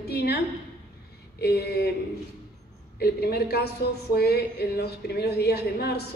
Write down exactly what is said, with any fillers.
Eh, el primer caso fue en los primeros días de marzo.